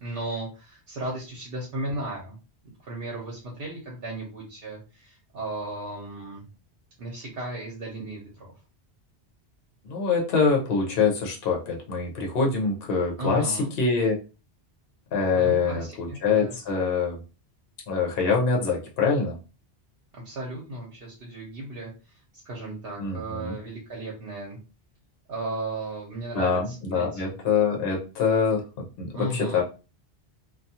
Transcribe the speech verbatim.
но с радостью всегда вспоминаю. К примеру, вы смотрели когда-нибудь, э, ам, "Навсекая из долины ветров"? Ну, это получается что опять? Мы приходим к Ага. классике, Мгм. э, Классики, да. получается, э, Хаяо Миядзаки, правильно? Абсолютно. Вообще студию Гибли, скажем так, э, Мгм. великолепная. А, мне Да, нравится, да, знаете это это, м, Мгм. вообще-то